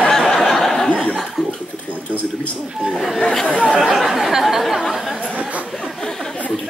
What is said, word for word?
nio på årsklockan tror jag kanske inte missar.